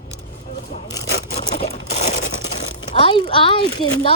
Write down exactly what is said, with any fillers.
I I did not.